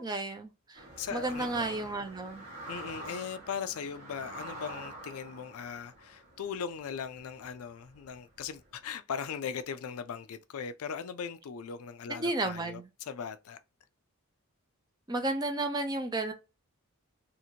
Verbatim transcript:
Ngayon, Sa maganda nga mm. yung ano Mm, eh, para sa'yo ba, ano bang tingin mong, ah, tulong na lang ng ano, ng kasi parang negative ng nabanggit ko, eh, pero ano ba yung tulong ng Hindi alagang hayop naman. sa bata? Maganda naman yung gano'n.